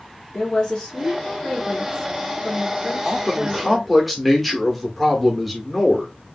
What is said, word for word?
There was a sweet fragrance from the fresh Often the roses. complex nature of the problem is ignored.